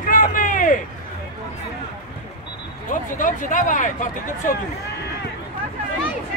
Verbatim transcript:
Gramy! Dobrze, dobrze, dawaj! Bartek do przodu!